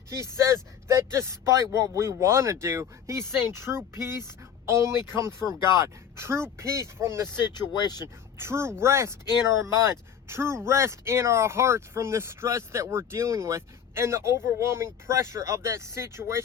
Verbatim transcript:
He says that despite what we want to do, he's saying true peace only comes from God. True peace from the situation. True rest in our minds. True rest in our hearts from the stress that we're dealing with and the overwhelming pressure of that situation.